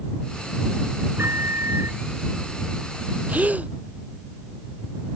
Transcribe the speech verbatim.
(no speech)